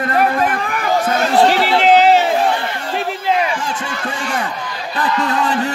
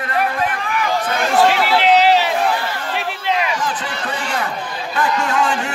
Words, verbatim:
Back behind him.